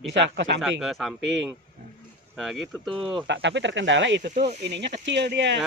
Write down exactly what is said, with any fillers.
bisa, bisa ke samping bisa ke samping. Nah gitu tuh. Tapi terkendala itu tuh ininya kecil dia. Nah,